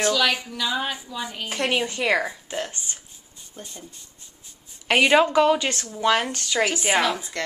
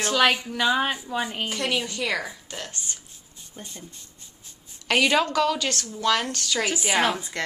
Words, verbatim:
It's like not one eighty. Can you hear this? Listen. And you don't go just one straight just down. Sounds good.